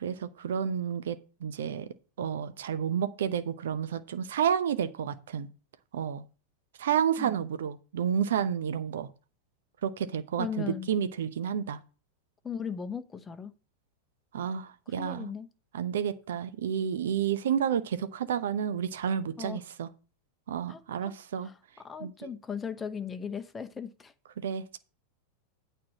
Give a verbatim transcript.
그래서 그런 게 이제 어, 잘 못 먹게 되고 그러면서 좀 사양이 될 것 같은 어, 음, 사양산업으로 농산 이런 거 그렇게 될 것 같은 그러면, 느낌이 들긴 한다. 그럼 우리 뭐 먹고 살아? 아, 야, 큰일이네. 안 되겠다. 이, 이 생각을 계속 하다가는 우리 잠을 못 어, 자겠어. 어, 알았어. 아, 이제 좀 건설적인 얘기를 했어야 되는데. 그래.